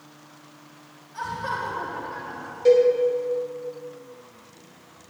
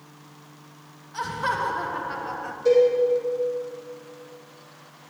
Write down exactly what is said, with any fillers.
(no speech)